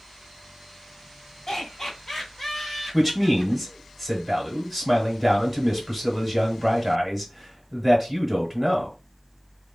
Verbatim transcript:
Which means, said Baloo, smiling down into Miss Priscilla's young bright eyes, that you don't know.